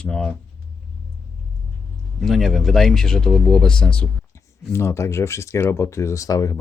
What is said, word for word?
No, no nie wiem, wydaje mi się, że to by było bez sensu. No, także wszystkie roboty zostały chyba